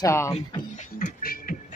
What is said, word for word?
Ta.